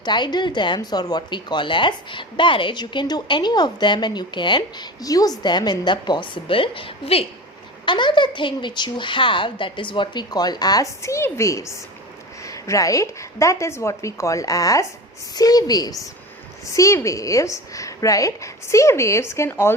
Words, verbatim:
Tidal dams, or what we call as barrage, you can do any of them and you can use them in the possible way. Another thing which you have, that is what we call as sea waves, right? That is what we call as sea waves. Sea waves, right? Sea waves can also